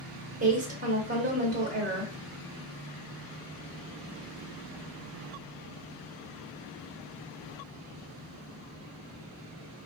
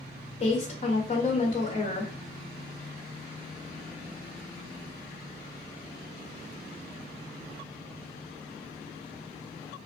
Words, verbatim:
based on a fundamental error.